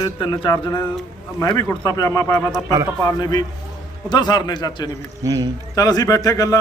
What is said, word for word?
ਤਿੰਨ ਚਾਰ ਜਣੇ ਮੈਂ ਵੀ ਕੁੜਤਾ ਪਜਾਮਾ ਪਾਇਆ, ਮੈਂ ਤਾਂ ਪੈਂਟ ਪਾਲ ਨੇ ਵੀ, ਉਧਰ ਸਰ ਨੇ ਚਾਚੇ ਨੇ ਵੀ। ਚੱਲ ਅਸੀਂ ਬੈਠੇ ਗੱਲਾਂ